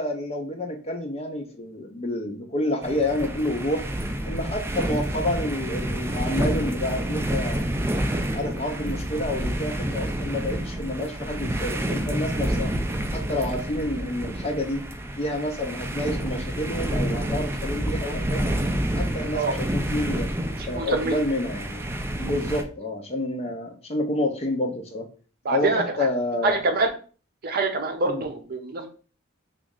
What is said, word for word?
لو جينا نتكلم يعني في بال- بكل حقيقة يعني وبكل وضوح، إن حتى مؤخرا ال- الأعمال اللي بقى فيها عارف عرض المشكلة أو اللي فيها حاجة أصلا ما بقتش ما بقاش في حد يتكلم، حتى الناس نفسها حتى لو عارفين إن إن الحاجة دي فيها مثلا هتناقش في مشاكلهم أو هتعرف حلول ليها أو هكذا، حتى الناس اه عشان في مش آه، إقبال مهتمين. منها يعني. بالظبط اه عشان عشان نكون واضحين برضه بصراحة، فهو بعدين انا حتى في حاجه كمان في حاجه كمان برضو بمناسبه